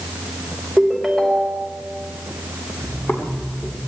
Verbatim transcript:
(no speech)